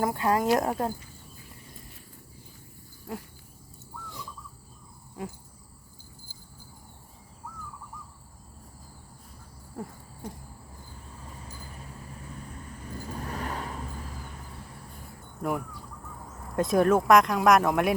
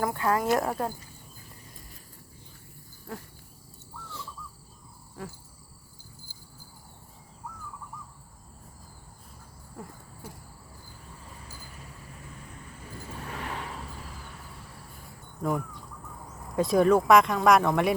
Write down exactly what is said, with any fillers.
น้ำค้างเยอะแล้วกันโน่นไปเชิญลูกป้าข้างบ้านออกมาเล่น